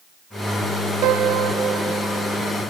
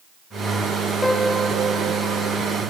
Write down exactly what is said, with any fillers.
(no speech)